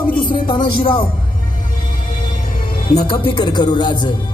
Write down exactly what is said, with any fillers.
दुसरे तानाजीराव. नका फिकर करू राज,